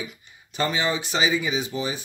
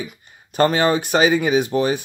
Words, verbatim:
Tell me how exciting it is, boys.